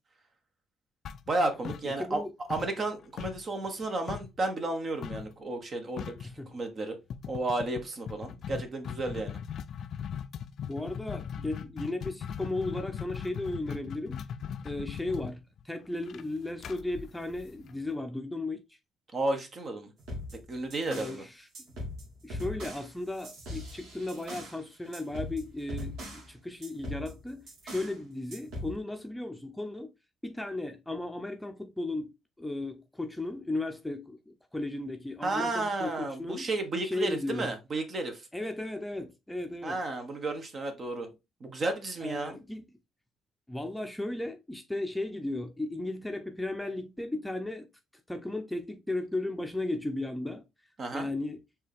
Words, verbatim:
Bayağı komik yani. Peki bu Amerikan komedisi olmasına rağmen ben bile anlıyorum yani o şey oradaki komedileri, o aile yapısını falan. Gerçekten güzel yani. Bu arada yine bir sitcom olarak sana şey de önerebilirim. Ee, şey var. Ted Lasso diye bir tane dizi var. Duydun mu hiç? Aa hiç duymadım. Pek ünlü değil herhalde. Şöyle aslında ilk çıktığında bayağı sansasyonel, bayağı bir e, çıkış yarattı. Şöyle bir dizi. Konu nasıl biliyor musun? Konu bir tane ama Amerikan futbolun e, koçunun, üniversite kolejindeki Amerikan koçunun. Bu şey bıyıklı şey herif değil mi? Bıyıklı herif. Evet evet evet. Evet evet. Ha, bunu görmüştüm evet doğru. Bu güzel bir dizi mi ya? Ee, git. Valla şöyle işte şey gidiyor. İngiltere Premier Lig'de bir tane takımın teknik direktörünün başına geçiyor bir anda. Aha. Yani